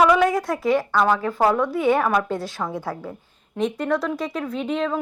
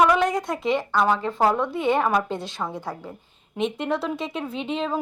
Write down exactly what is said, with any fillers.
ভালো লেগে থাকে আমাকে ফলো দিয়ে আমার পেজের সঙ্গে থাকবেন। নিত্য নতুন কেকের ভিডিও এবং